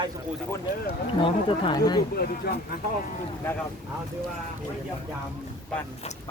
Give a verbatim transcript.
สุขุมสิคนเด้อน้องเขาจะถ่ายให้ยูทูบเบอร์ทุกช่องนะครับเอาถือว่าไม่ยอมยามปั่น